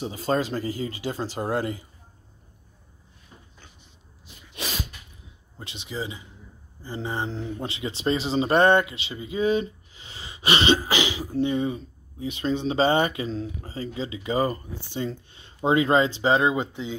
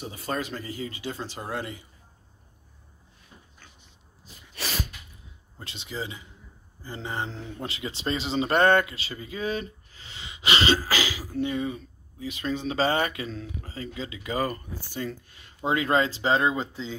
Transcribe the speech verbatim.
So the flares make a huge difference already, which is good. And then once you get spaces in the back, it should be good. New leaf springs in the back, and I think good to go. This thing already rides better with the